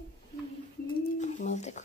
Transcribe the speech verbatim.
Милтик.